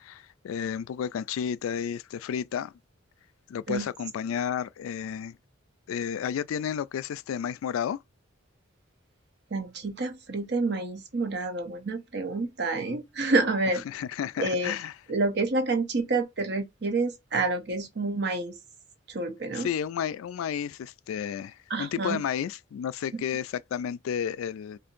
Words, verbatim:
eh, un poco de canchita ahí, este, frita, lo puedes Mm. acompañar. Eh, eh, allá tienen lo que es este maíz morado. Lanchita frita de maíz morado, buena pregunta, ¿eh? A ver, eh, lo que es la canchita te refieres a lo que es un maíz chulpe, ¿no? Sí, un maíz, un maíz, este, un tipo de Ajá. maíz, no sé qué exactamente el